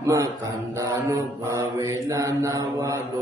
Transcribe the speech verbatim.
มะกันดานุภาเวนะนาวะ